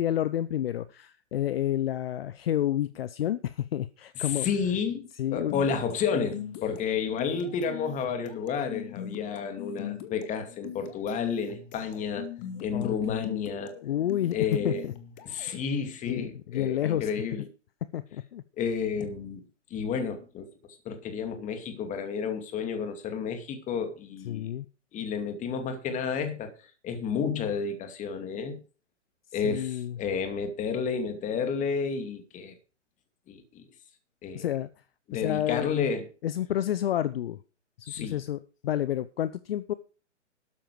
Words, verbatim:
el orden primero. Eh, la geoubicación. Como, sí, sí, o las opciones, porque igual tiramos a varios lugares. Habían unas becas en Portugal, en España, en oh. Rumania. Uy. Eh, sí, sí. Bien eh, lejos. Increíble. Eh, y bueno, nosotros queríamos México, para mí era un sueño conocer México y, sí. y le metimos más que nada a esta. Es mucha dedicación, ¿eh? Sí. Es eh, meterle y meterle y que y, y, eh, o sea, dedicarle. O sea, es un proceso arduo. Es un sí. proceso. Vale, pero ¿cuánto tiempo